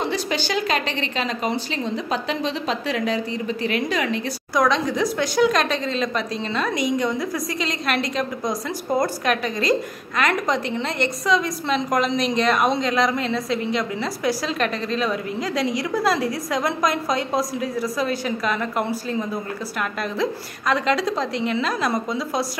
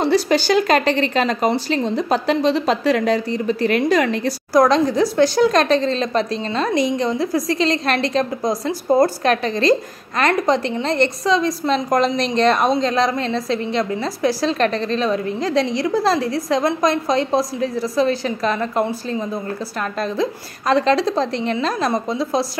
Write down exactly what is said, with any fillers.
வந்து special கேட்டகரிக்கான counselling வந்து பத்தொன்பது பத்து ரெண்டாயிரத்தி இருபத்தி ரெண்டு அன்னைக்கு தொடங்குது. ஸ்பெஷல் கேட்டகரியில் பார்த்தீங்கன்னா நீங்கள் வந்து physically handicapped person, sports category and பார்த்தீங்கன்னா எக்ஸ் சர்வீஸ் மேன் குழந்தைங்க அவங்க எல்லாருமே என்ன செய்வீங்க அப்படின்னா ஸ்பெஷல் கேட்டகரியில் வருவீங்க. தென் இருபதாம் தேதி seven point five percentage ரிசர்வேஷனுக்கான counselling வந்து உங்களுக்கு ஸ்டார்ட் ஆகுது. அதுக்கு அடுத்து பார்த்தீங்கன்னா நமக்கு வந்து ஃபர்ஸ்ட்